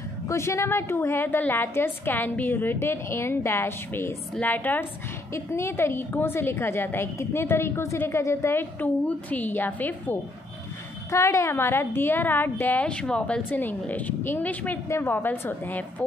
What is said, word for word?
Question number two है the letters can be written in dash veg. Letters इतने तरीक़ों से लिखा जाता है, कितने तरीक़ों से लिखा जाता है, टू, थ्री या फिर फोर। थर्ड है हमारा there are dash vowels in English. English में इतने वॉवल्स होते हैं,